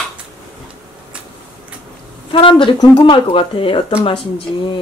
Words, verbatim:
사람들이 궁금할 것 같아. 어떤 맛인지.